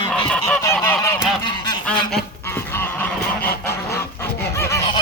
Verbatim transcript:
(no speech)